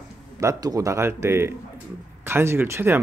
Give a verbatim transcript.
놔두고 나갈 때 간식을 최대한